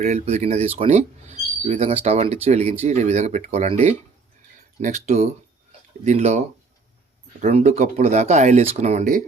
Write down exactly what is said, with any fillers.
వెడల్పు గిన్నె తీసుకొని ఈ విధంగా స్టవ్ అంటించి వెలిగించి ఈ విధంగా పెట్టుకోవాలండి. నెక్స్ట్ దీనిలో రెండు కప్పుల దాకా ఆయిల్ వేసుకున్నామండి.